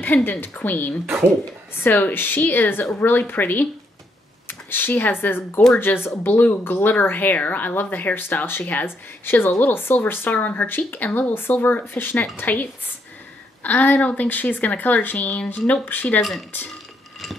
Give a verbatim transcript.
pendant queen. Cool. So she is really pretty. She has this gorgeous blue glitter hair. I love the hairstyle she has. She has a little silver star on her cheek and little silver fishnet tights. I don't think she's gonna color change. Nope, she doesn't.